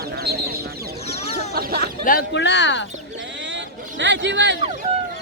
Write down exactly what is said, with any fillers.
Dah pula. Dah Jiwan.